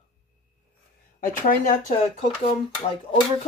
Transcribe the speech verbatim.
I try not to cook them, like overcook